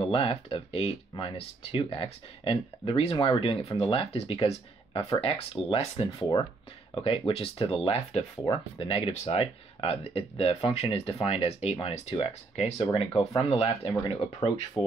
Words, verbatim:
the left of eight minus two x. And the reason why we're doing it from the left is because uh, for x less than four, okay, which is to the left of four, the negative side, uh, the, the function is defined as eight minus two x. Okay, so we're going to go from the left and we're going to approach four.